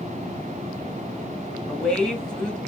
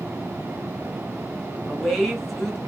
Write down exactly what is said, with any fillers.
A wave? Who,